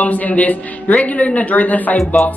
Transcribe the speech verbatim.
comes in this regular na Jordan five box